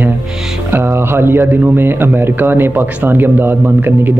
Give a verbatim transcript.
हैं। हालिया दिनों में अमेरिका ने पाकिस्तान की अमदाद बंद करने की